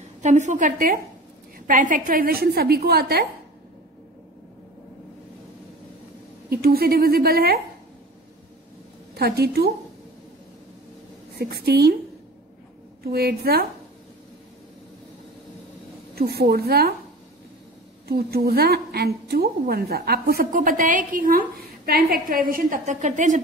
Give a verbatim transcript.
तो हम इसको करते हैं। प्राइम फैक्टराइजेशन सभी को आता है, ये टू से डिविजिबल है, thirty two, sixteen, to eight जा, टू फोर जा, टू टू जा एंड टू वन जा। आपको सबको पता है कि हम प्राइम फैक्टराइजेशन तब तक करते हैं जब